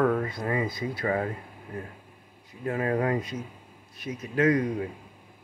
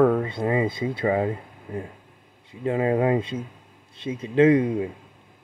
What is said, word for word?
And then she tried it. Yeah. She done everything she she could do, and